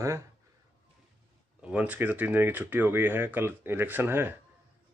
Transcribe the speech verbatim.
है। वंश की तो तीन दिन की छुट्टी हो गई है, कल इलेक्शन है